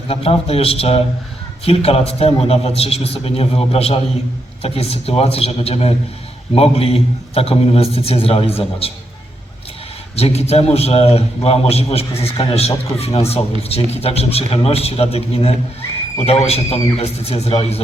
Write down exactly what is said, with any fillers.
Tak naprawdę jeszcze kilka lat temu nawet żeśmy sobie nie wyobrażali takiej sytuacji, że będziemy mogli taką inwestycję zrealizować. Dzięki temu, że była możliwość pozyskania środków finansowych, dzięki także przychylności Rady Gminy udało się tą inwestycję zrealizować.